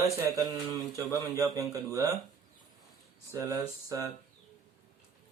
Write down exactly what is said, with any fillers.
Saya akan mencoba menjawab yang kedua. Salah satu